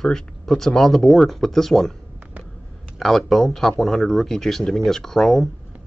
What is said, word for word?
First puts him on the board with this one. Alec Bohm, top one hundred rookie. Jason Dominguez, Chrome.